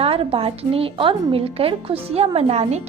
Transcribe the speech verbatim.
प्यार बांटने और मिलकर खुशियाँ मनाने